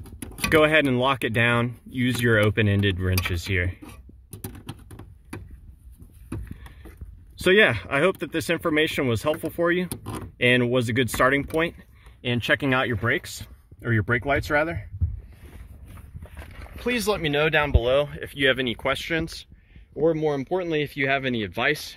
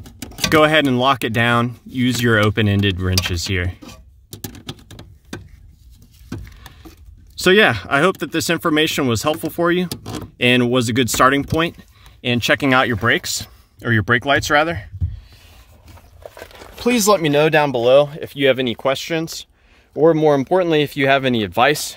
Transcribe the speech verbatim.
go ahead and lock it down. Use your open-ended wrenches here. So yeah, I hope that this information was helpful for you and was a good starting point in checking out your brakes, or your brake lights rather. Please let me know down below if you have any questions, or more importantly, if you have any advice